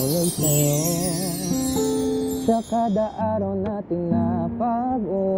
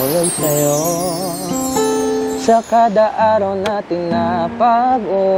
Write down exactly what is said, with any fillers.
Tulad sa'yo sa kada araw natin na pag-uwi.